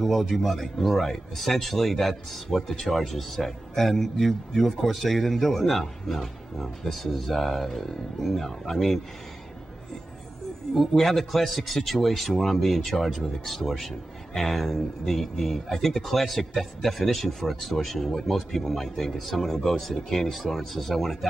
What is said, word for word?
who owed you money. Right. Essentially, that's what the charges say. And you, you of course, say you didn't do it. No, no, no. This is, uh, no. I mean, we have the classic situation where I'm being charged with extortion. And the, the I think the classic def definition for extortion, what most people might think, is someone who goes to the candy store and says, I want a